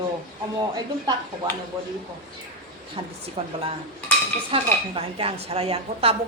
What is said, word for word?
어머 애금 딱 보고 안에 머리 입고 한대 찍건 보라 사과 공간 그냥 살아야 하고 따보